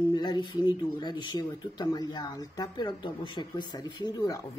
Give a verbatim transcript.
La rifinitura, dicevo, è tutta maglia alta, però dopo c'è questa rifinitura ovviamente